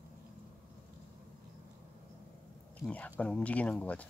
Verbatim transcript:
약간 움직이는 것 같은.